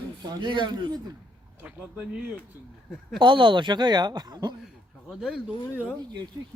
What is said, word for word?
Niye gelmiyorsun? Takmakta niye yoksun? Allah Allah şaka ya. Şaka değil doğru ya. Gerçek.